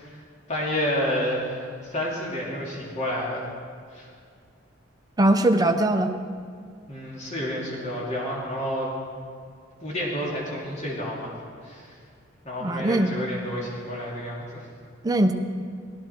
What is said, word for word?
半夜三四点又醒过来了。然后睡不着觉了。嗯，是有点睡不着觉，然后五点多才重新睡着嘛，然后后啊，那你面九点多醒过来这个样子。那你